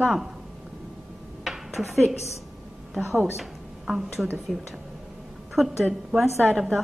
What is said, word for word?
bump to fix the hose onto the filter. Put the one side of the